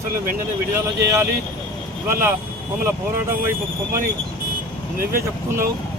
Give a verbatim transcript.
వెంటనే విడుదల చేయాలి. ఇవాళ మమ్మల్ని పోరాటం వైపు పొమ్మని నువ్వే చెప్తున్నావు.